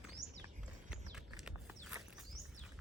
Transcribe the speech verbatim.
(no speech)